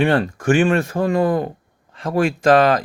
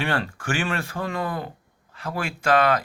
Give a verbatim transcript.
아니면 그림을 선호하고 있다